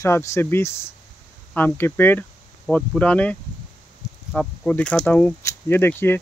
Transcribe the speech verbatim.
हिसाब से बीस आम के पेड़ बहुत पुराने आपको दिखाता हूँ। ये देखिए